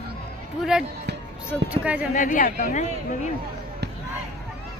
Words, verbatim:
पूरा सूख चुका है। मैं भी आता हूँ। मैं भी